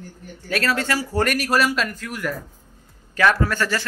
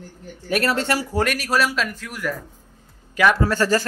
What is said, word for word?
लेकिन अभी से हम खोले नहीं खोले हम कंफ्यूज है। क्या आप हमें सजेस्ट